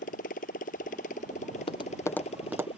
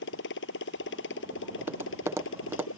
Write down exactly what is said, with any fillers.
(no speech)